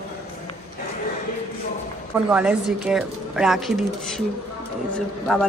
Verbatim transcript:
এখন গণেশজিকে রাখি দিচ্ছি। এই যে বাবা